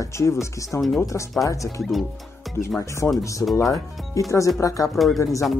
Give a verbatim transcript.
ativos que estão em outras partes aqui do, do smartphone, do celular, e trazer para cá para organizar